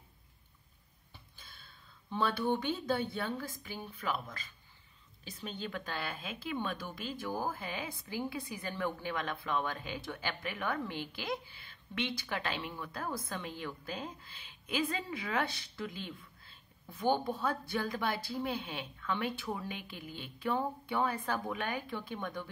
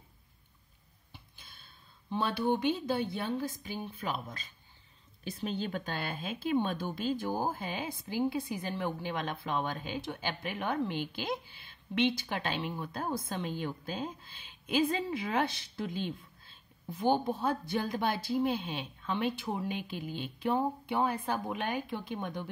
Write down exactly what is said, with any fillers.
मधोबी the young spring flower, इसमें ये बताया है कि मधोबी जो है स्प्रिंग के सीजन में उगने वाला फ्लावर है, जो अप्रैल और मई के बीच का टाइमिंग होता है, उस समय ये उगते हैं। Is in rush to leave, वो बहुत जल्दबाजी में है हमें छोड़ने के लिए। क्यों क्यों ऐसा बोला है? क्योंकि मधोबी